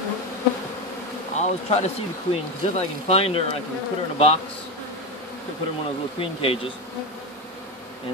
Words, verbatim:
I always try to see the queen, because if I can find her, I can put her in a box. I can put her in one of the little queen cages.